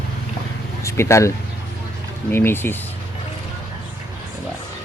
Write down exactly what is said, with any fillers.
ospital ni misis.